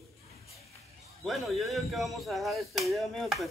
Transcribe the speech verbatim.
Bueno, yo digo que vamos a dejar este video, amigos, pues